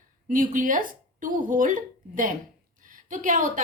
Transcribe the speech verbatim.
Nucleus to hold them. तो क्या होता